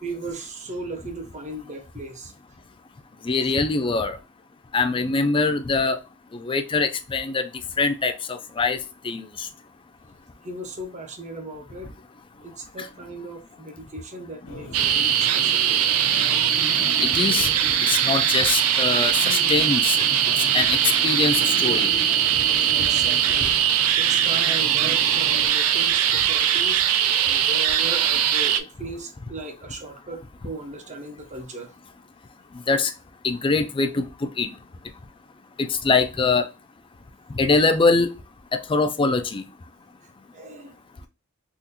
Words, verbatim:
We were so lucky to find that place. We really were. I remember the waiter explaining the different types of rice they used. He was so passionate about it. It's that kind of dedication that makes a really special dish. It is. It's not just uh, sustenance. It's an experience story. Exactly. That's why I love trying local specialties wherever I go. It feels like a shortcut to understanding the culture. That's a great way to put it. it it's like uh, indelible anthropology.